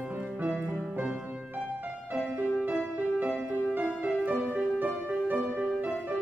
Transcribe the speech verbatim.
(no speech)